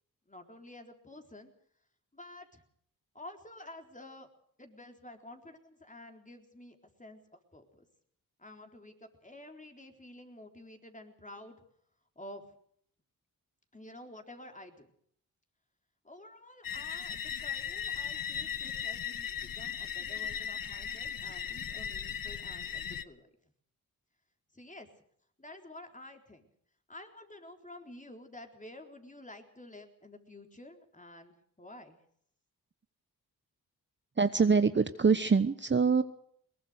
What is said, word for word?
not only as a person, but also as uh, it builds my confidence and gives me a sense of purpose. I want to wake up every day feeling motivated and proud of, you know, whatever I do. Overall, uh, the choices I choose to help me become a better version of myself and lead a meaningful and fulfillful life. So yes, that is what I think. I want to know from you that where would you like to live in the future and why? That's a very good question. So,